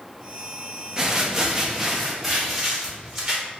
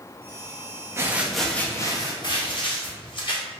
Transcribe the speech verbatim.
(no speech)